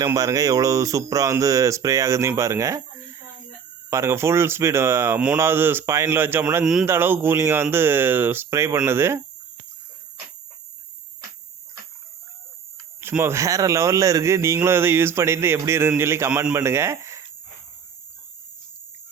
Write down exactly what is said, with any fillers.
பாருங்கள் எவ்வளோ சூப்பராக வந்து ஸ்ப்ரே ஆகுதுன்னு பாருங்கள் பாருங்கள் ஃபுல் ஸ்பீடு மூணாவது ஸ்பாயினில் வச்சோம்னா இந்த அளவு கூலிங்கை வந்து ஸ்ப்ரே பண்ணுது. சும்மா வேறு லெவலில் இருக்குது. நீங்களும் இதை யூஸ் பண்ணிவிட்டு எப்படி இருக்குன்னு சொல்லி கமெண்ட் பண்ணுங்கள்.